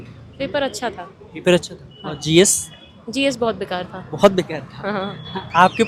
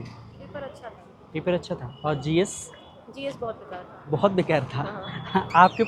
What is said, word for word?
Paper अच्छा था। Paper अच्छा था। और जीएस? जीएस बहुत बेकार था। बहुत बेकार था। हाँ। आपके